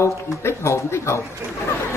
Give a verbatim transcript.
Tích hồn, tích hồn.